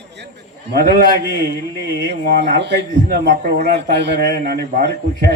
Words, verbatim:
ಮೊದಲಾಗಿ ಇಲ್ಲಿ ನಾಲ್ಕೈದು ದಿವಸದಿಂದ ಮಕ್ಕಳು ಓಡಾಡ್ತಾ ಇದ್ದಾರೆ. ನನಗೆ ಭಾರಿ ಖುಷಿ